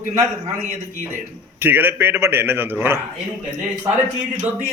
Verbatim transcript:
ਕਿੰਨਾ ਖਾਣਗੇ ਤੇ ਕੀ ਦੇਣ। ਠੀਕ ਹੈ, ਤੇ ਪੇਟ ਵੱਡੇ ਨੇ ਅੰਦਰੋਂ ਹਨਾ। ਇਹਨੂੰ ਕਹਿੰਦੇ ਸਾਰੇ ਚੀਜ਼ ਦੀ ਦੁੱਧ ਦੀ